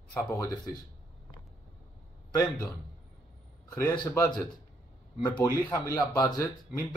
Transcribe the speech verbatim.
θα απογοητευτείς. Πέμπτον, χρειάζεσαι budget. Με πολύ χαμηλά budget, μην